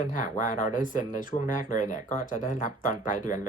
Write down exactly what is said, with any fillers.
ถ้าหากว่าเราได้เซ็นในช่วงแรกเลยเนี่ยก็จะได้รับตอนปลายเดือน